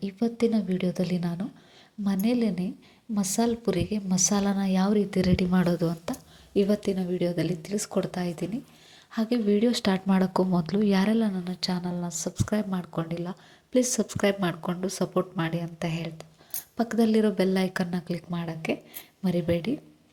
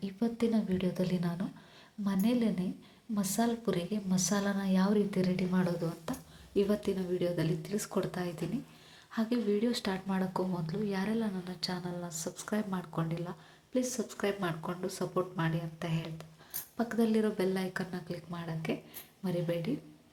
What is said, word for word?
ಇವತ್ತಿನ ವಿಡಿಯೋದಲ್ಲಿ ನಾನು ಮನೆಯಲ್ಲೇ ಮಸಾಲೆ ಪುರಿಗೆ ಮಸಾಲಾನ ಯಾವ ರೀತಿ ರೆಡಿ ಮಾಡೋದು ಅಂತ ಇವತ್ತಿನ ವಿಡಿಯೋದಲ್ಲಿ ತಿಳಿಸ್ಕೊಡ್ತಾ ಇದ್ದೀನಿ. ಹಾಗೆ ವಿಡಿಯೋ ಸ್ಟಾರ್ಟ್ ಮಾಡೋಕ್ಕೂ ಮೊದಲು ಯಾರೆಲ್ಲ ನನ್ನ ಚಾನಲ್ನ ಸಬ್ಸ್ಕ್ರೈಬ್ ಮಾಡ್ಕೊಂಡಿಲ್ಲ ಪ್ಲೀಸ್ ಸಬ್ಸ್ಕ್ರೈಬ್ ಮಾಡಿಕೊಂಡು ಸಪೋರ್ಟ್ ಮಾಡಿ ಅಂತ ಹೇಳ್ತಾ ಪಕ್ಕದಲ್ಲಿರೋ ಬೆಲ್ ಐಕನ್ನ ಕ್ಲಿಕ್ ಮಾಡೋಕ್ಕೆ ಮರಿಬೇಡಿ.